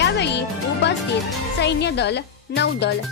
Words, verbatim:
यावेळी उपस्थित सैन्य दल, नौदल